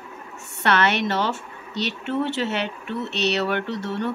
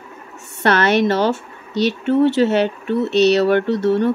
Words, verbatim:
sign of ये to जो है टू ए ओवर टू दोनों